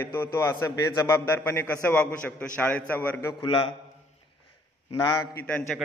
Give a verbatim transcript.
तो तो असं बेजबाबदारपणे कसं वागू शकतो? शाळेचा वर्ग खुला ना की त्यांच्याकडे